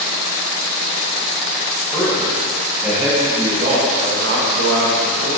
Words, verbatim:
Further, the head should be resolved by the nostril out of the